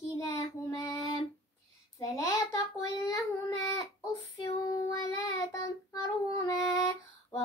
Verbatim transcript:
كلاهما فلا تقل لهما أف ولا تنهرهما